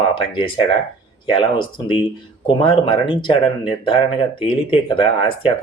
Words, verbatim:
పాపం చేశాడా? ఎలా వస్తుంది? కుమార్ మరణించాడని నిర్ధారణగా తేలితే కదా ఆస్తి